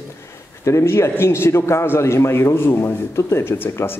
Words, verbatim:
které mi říkají, tím si dokázali, že mají rozum. Toto je přece klasika.